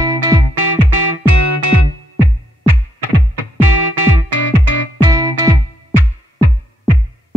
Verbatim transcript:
(no speech)